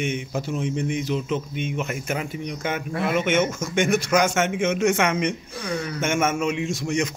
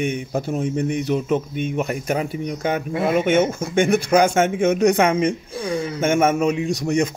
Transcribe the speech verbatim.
patron yi mel ni iso toog di wax ay trente millions quarante millions alors que yow benn trois cent mille deux cent mille da nga naan noonu lii du sama yëf